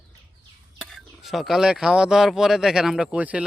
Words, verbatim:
সকালে খাওয়া দাওয়ার পরে দেখেন আমরা কইছিলাম